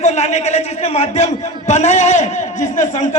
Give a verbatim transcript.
को लाने के लिए जिसने माध्यम बनाया है, जिसने संकल्प